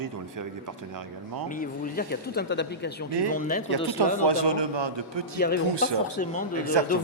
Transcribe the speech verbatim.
On le fait avec des partenaires également. Mais vous voulez dire qu'il y a tout un tas d'applications qui vont naître de cela, il y a tout un foisonnement de petits qui n'arriveront pas forcément de, de, de